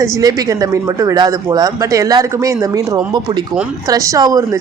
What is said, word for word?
ஜிலேபி கண்ட மீன் மட்டும் விடாது போல். பட் எல்லாருக்குமே இந்த மீன் ரொம்ப பிடிக்கும். ஃப்ரெஷ்ஷாகவும் இருந்துச்சு.